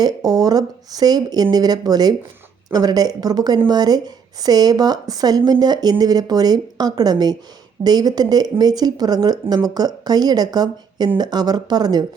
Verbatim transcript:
ഓറബ്, സെയ്ബ് എന്നിവരെ പോലെയും അവരുടെ പ്രഭുക്കന്മാരെ സേബ, സൽമുന്ന എന്നിവരെ പോലെയും ആക്കണമേ. ദൈവത്തിൻ്റെ മേച്ചിൽപ്പുറങ്ങൾ നമുക്ക് കൈയടക്കാം എന്ന് അവർ പറഞ്ഞു.